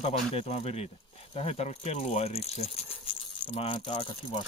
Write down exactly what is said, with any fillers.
Tapa, miten tämä viritetään. Tähän ei tarvitse kellua erikseen. Tämä ääntää aika kivasti.